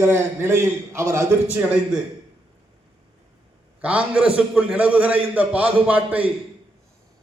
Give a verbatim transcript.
நிலையில் அவர் அதிர்ச்சி அடைந்து காங்கிரசுக்குள் நிலவுகிற இந்த பாகுபாட்டை